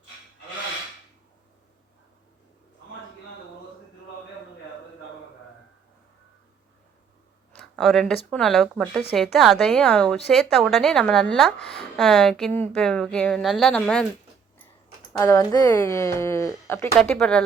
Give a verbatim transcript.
ஒரு ரெண்டு ஸ்பூன் அளவுக்கு மட்டும் சேர்த்து அதையும் சேர்த்த உடனே நம்ம நல்லா கிண் நல்லா நம்ம அதை வந்து அப்படி கட்டிப்படுற